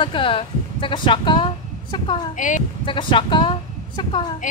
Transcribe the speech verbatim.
这个这个 shaka shaka 哎，这个 shaka shaka 哎。